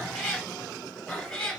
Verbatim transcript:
(no speech)